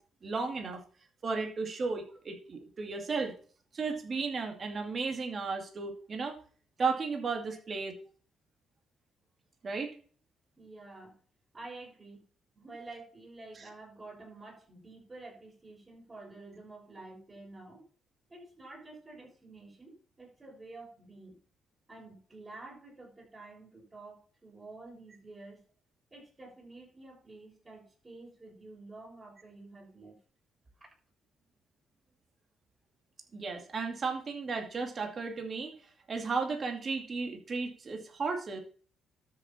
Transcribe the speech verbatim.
long enough for it to show it to yourself. So it's been a, an amazing hours to, you know, talking about this place, right? Yeah, I agree. Well, I feel like I have got a much deeper appreciation for the rhythm of life there now. It's not just a destination, it's a way of being. I'm glad we took the time to talk through all these layers. It's definitely a place that stays with you long after you have left. Yes, and something that just occurred to me is how the country te- treats its horses.